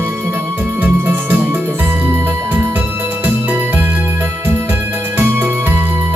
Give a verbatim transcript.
제가 어떻게 잊을 수가 있겠습니까?